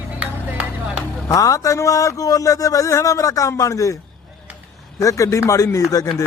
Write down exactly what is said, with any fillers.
ਹਾਂ ਤੈਨੂੰ ਆ ਕੋਈ ਬੋਲੇ ਤੇ ਬਹਿ ਜੇ ਹੈ ਨਾ ਮੇਰਾ ਕੰਮ ਬਣ ਜੇ ਇਹ ਕਿੱਡੀ ਮਾੜੀ ਨੀਤ ਹੈ ਗੰਜੇ